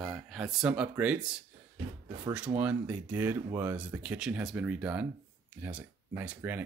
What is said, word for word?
Uh, had some upgrades. The first one they did was the kitchen has been redone. It has a nice granite